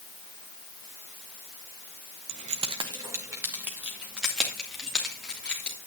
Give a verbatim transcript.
(no speech)